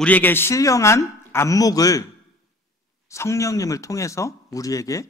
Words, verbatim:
우리에게 신령한 안목을 성령님을 통해서 우리에게